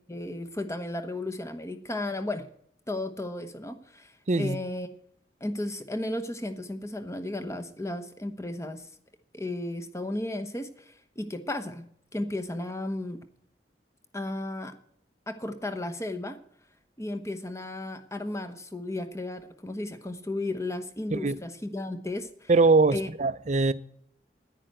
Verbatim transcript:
eh, fue también la Revolución Americana, bueno, todo, todo eso, ¿no? Sí, sí, sí. Eh, entonces, en el ochocientos empezaron a llegar las, las empresas eh, estadounidenses y ¿qué pasa? Que empiezan a, mm, a, a cortar la selva y empiezan a armar su y a crear, ¿cómo se dice? A construir las Ok. industrias gigantes. Pero eh, espera, eh,